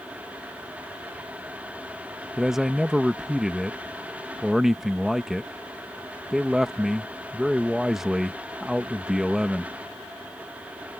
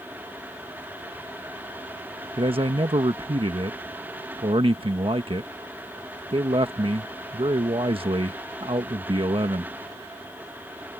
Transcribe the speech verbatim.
But as I never repeated it, or anything like it, they left me, very wisely, out of the eleven.